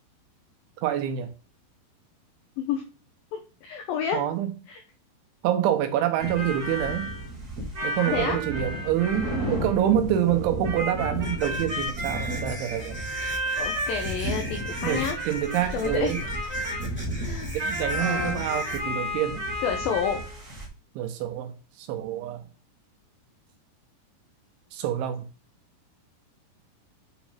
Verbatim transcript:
Thoại gì nhỉ? Không biết. Khó thôi. Không, cậu phải có đáp án trong từ đầu tiên đấy. Nếu không là Thế cậu không á? trải nghiệm. Ừ, cậu đố một từ mà cậu không có đáp án đầu tiên thì làm sao mà người ta trả lời được. Ok, để tìm từ khác Để nhá. tìm từ khác. Trời Ừ. ơi. Đánh đánh không ao từ từ đầu tiên. Cửa sổ. Cửa sổ à? Sổ à? Sổ lồng.